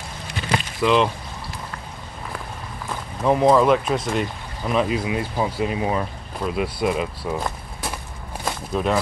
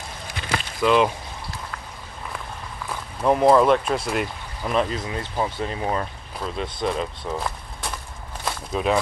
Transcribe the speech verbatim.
So no more electricity. I'm not using these pumps anymore for this setup, so I'll go down